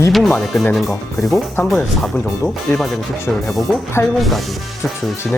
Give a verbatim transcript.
이 분 만에 끝내는 거, 그리고 삼 분에서 사 분 정도 일반적인 추출을 해보고 팔 분까지 추출 진행